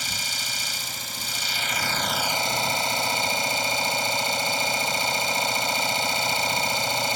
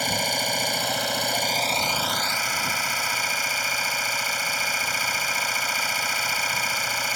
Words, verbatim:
(no speech)